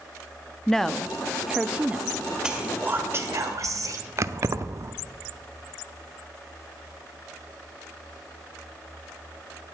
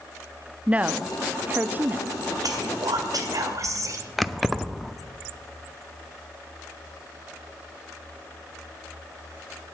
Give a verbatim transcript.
No, Trotinos. Do you want to know a secret?